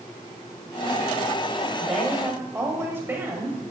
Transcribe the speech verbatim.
They have always been